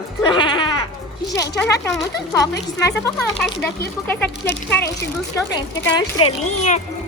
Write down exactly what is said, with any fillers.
Gente, eu já tenho muitos poppets, mas eu vou colocar esse daqui porque esse aqui é diferente dos que eu tenho. Porque tem uma estrelinha,